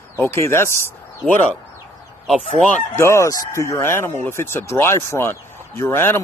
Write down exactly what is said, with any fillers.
Okay, that's what a, a front does to your animal. If it's a dry front, your animal